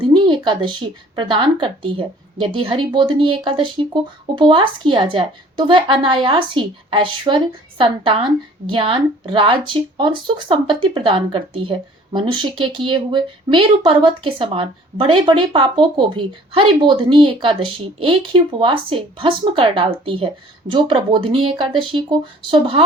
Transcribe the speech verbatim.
बोधनी एकादशी प्रदान करती है। यदि हरिबोधनी एकादशी को उपवास किया जाए तो वह अनायास ही ऐश्वर्य, संतान, ज्ञान, राज्य और सुख संपत्ति प्रदान करती है। मनुष्य के किए हुए मेरु पर्वत के समान बड़े बड़े पापों को भी हरिबोधनी एकादशी एक ही उपवास से भस्म कर डालती है। जो प्रबोधनी एकादशी को स्वभाव